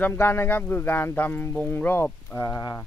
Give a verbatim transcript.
สำคัญนะครับคือการทำวงรอบ